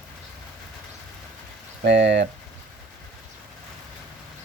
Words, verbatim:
แปด